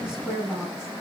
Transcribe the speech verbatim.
square box.